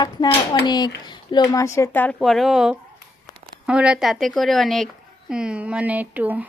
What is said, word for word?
না অনেক লোম আসে, তারপরেও ওরা তাতে করে অনেক মানে একটু